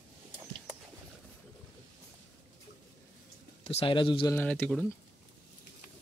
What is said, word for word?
तो सायराज उचलणार आहे तिकडून.